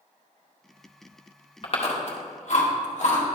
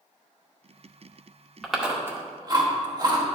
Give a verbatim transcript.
(no speech)